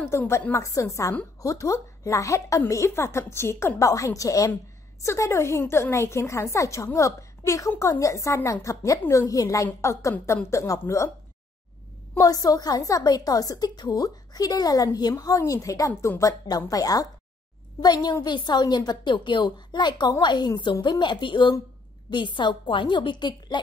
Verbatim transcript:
Từng vận mặc sườn xám, hút thuốc, la hét ầm ĩ và thậm chí còn bạo hành trẻ em. Sự thay đổi hình tượng này khiến khán giả choáng ngợp vì không còn nhận ra nàng thập nhất nương hiền lành ở Cẩm Tâm Tượng Ngọc nữa. Một số khán giả bày tỏ sự thích thú khi đây là lần hiếm hoi nhìn thấy Đàm Tùng Vận đóng vai ác. Vậy nhưng vì sao nhân vật Tiểu Kiều lại có ngoại hình giống với mẹ Vi Ương? Vì sao quá nhiều bi kịch lại